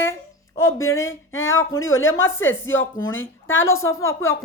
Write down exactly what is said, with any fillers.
obìnrin ọkùnrin ò lè mọ́ ṣèṣì ọkùnrin ta ló sọ fún ọ pé ọkùnrin